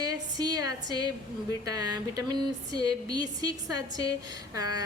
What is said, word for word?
C আছে, vitamin C B six আছে,